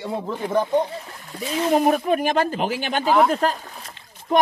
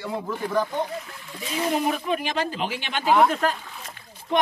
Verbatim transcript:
Kamu burut berapa? Dia mau murut ko, dia banti, mau kaya banti ko to sa